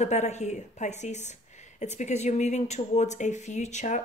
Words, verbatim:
the better here, Pisces. It's because you're moving towards a future